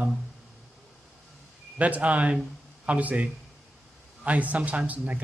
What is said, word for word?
Um, that I'm, how to say, I sometimes neglect